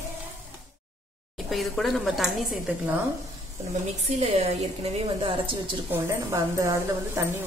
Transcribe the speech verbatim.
இப்போ இது கூட நம்ம தண்ணி சேர்த்துக்கலாம். நம்ம மிக்ஸில ஏற்கனவே வந்து அரைச்சி வச்சிருக்கோம்ல, நம்ம அந்த அதுல வந்து தண்ணி